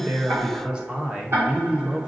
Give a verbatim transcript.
there because I really love